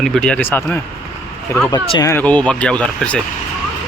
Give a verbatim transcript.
अपनी बिटिया के साथ में। ये देखो बच्चे हैं, देखो वो भाग गया उधर फिर से।